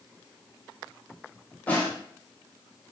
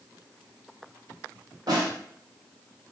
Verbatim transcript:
(no speech)